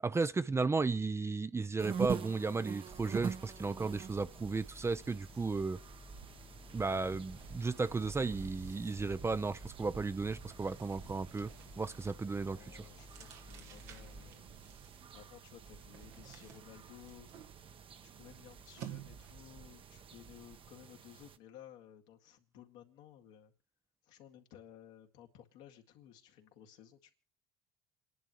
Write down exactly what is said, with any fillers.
Après, est-ce que finalement, il, il se dirait pas, bon, Yamal il est trop jeune, je pense qu'il a encore des choses à prouver, tout ça. Est-ce que du coup, euh, bah, juste à cause de ça, il, il se dirait pas, non, je pense qu'on va pas lui donner, je pense qu'on va attendre encore un peu, voir ce que ça peut donner dans le futur. Maintenant, bah, franchement, même peu importe l'âge et tout, si tu fais une grosse saison, tu